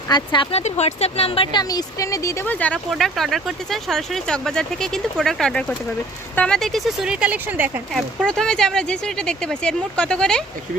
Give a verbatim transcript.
আচ্ছা, আপনাদের হোয়াটসঅ্যাপ নাম্বারটা আমি স্ক্রিনে দিয়ে দেবো, যারা প্রোডাক্ট অর্ডার করতে চান সরাসরি চকবাজার থেকে কিন্তু প্রোডাক্ট অর্ডার করতে পারবে। তো আমাদের কিছু চুড়ির কালেকশন দেখান। প্রথমে যে আমরা যে চুড়িটা দেখতে পাচ্ছি এর মুট কত করে?